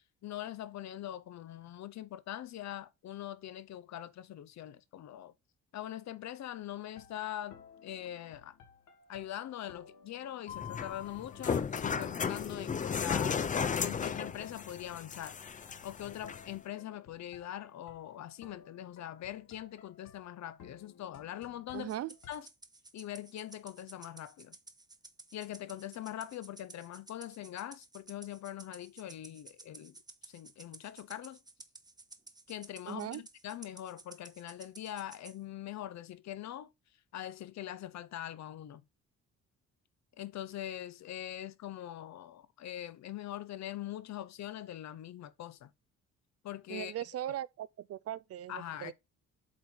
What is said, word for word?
no le está poniendo como mucha importancia, uno tiene que buscar otras soluciones, como, ah, bueno, esta empresa no me está eh, ayudando en lo que quiero y se está tardando mucho, estoy pensando en que otra empresa podría avanzar o que otra empresa me podría ayudar o así, ¿me entendés? O sea, ver quién te conteste más rápido, eso es todo, hablarle un montón de uh-huh. cosas y ver quién te contesta más rápido. Y el que te conteste más rápido, porque entre más cosas tengas, porque eso siempre nos ha dicho el, el, el muchacho Carlos, que entre más uh-huh. opciones tengas mejor, porque al final del día es mejor decir que no a decir que le hace falta algo a uno. Entonces es como, eh, es mejor tener muchas opciones de la misma cosa. Porque... de sobra hasta que te falte. Ajá,